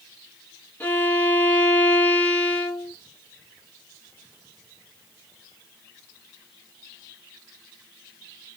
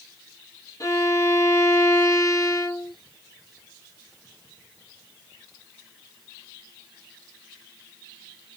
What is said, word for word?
(no speech)